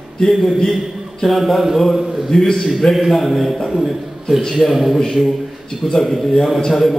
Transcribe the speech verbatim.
Di di kena dah lo diusi break lah ni, tak ni tercium, mungkin tu, jika kita yang macam